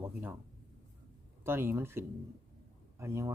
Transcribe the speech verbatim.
บ่พี่น้องตอนนี้มันขึ้นอันยังว่า